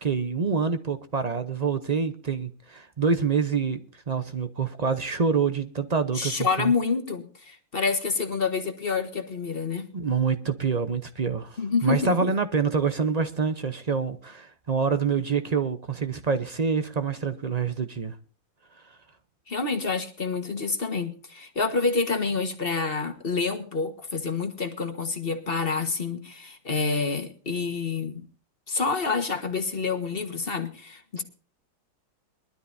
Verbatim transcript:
Fiquei um ano e pouco parado. Voltei, tem dois meses e. Nossa, meu corpo quase chorou de tanta dor que eu Chora senti. muito. Parece que a segunda vez é pior do que a primeira, né? Muito pior, muito pior. Mas tá valendo a pena, eu tô gostando bastante. Acho que é, um, é uma hora do meu dia que eu consigo espairecer e ficar mais tranquilo o resto do dia. Realmente, eu acho que tem muito disso também. Eu aproveitei também hoje para ler um pouco. Fazia muito tempo que eu não conseguia parar assim, é, e só relaxar a cabeça e ler um livro, sabe?